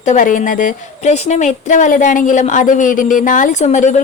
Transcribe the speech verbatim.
പറയുന്നത്. പ്രശ്നം എത്ര വലുതാണെങ്കിലും അത് വീടിന്റെ നാല് ചുമരുകൾ